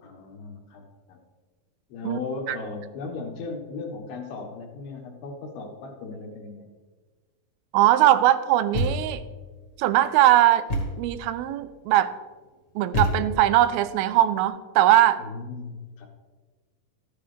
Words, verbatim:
อ๋อครับครับแล้วเอ่อแล้วอย่างเช่นเรื่องของการสอบอะไรพวกเนี้ยครับเขาเขาสอบวัดผลอะไรกันยังไงอ๋อสอบวัดผลนี้ส่วนมากจะมีทั้งแบบเหมือนกับเป็น ไฟนอล เทสต์ ในห้องเนาะแต่ว่า อืมครับ